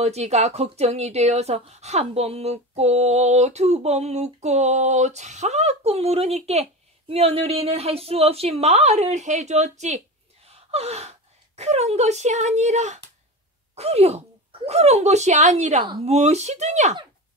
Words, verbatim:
아버지가 걱정이 되어서 한 번 묻고 두 번 묻고 자꾸 물으니까 며느리는 할 수 없이 말을 해줬지. 아, 그런 것이 아니라. 그려, 그런 것이 아니라 무엇이드냐?